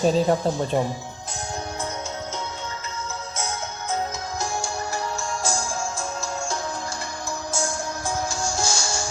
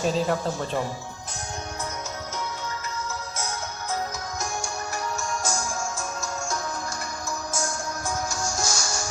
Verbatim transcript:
สวัสดีครับท่านผู้ชม